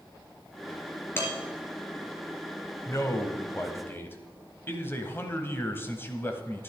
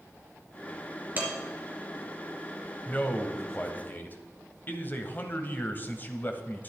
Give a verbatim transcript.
No, replied the gate. It is a hundred years since you left me